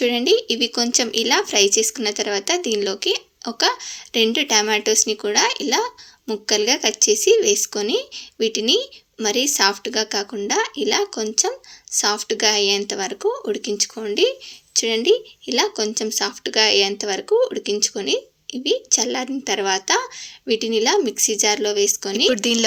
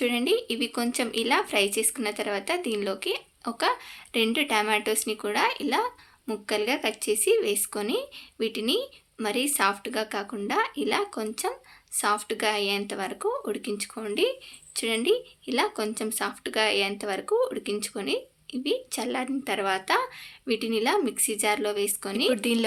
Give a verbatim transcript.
చూడండి ఇవి కొంచెం ఇలా ఫ్రై చేసుకున్న తర్వాత దీనిలోకి ఒక రెండు టమాటోస్ని కూడా ఇలా ముక్కలుగా కట్ చేసి వేసుకొని వీటిని మరీ సాఫ్ట్గా కాకుండా ఇలా కొంచెం సాఫ్ట్గా అయ్యేంత వరకు ఉడికించుకోండి. చూడండి ఇలా కొంచెం సాఫ్ట్గా అయ్యేంత వరకు ఉడికించుకొని ఇవి చల్లారిన తర్వాత వీటిని ఇలా మిక్సీ జార్లో వేసుకొని దీనిలో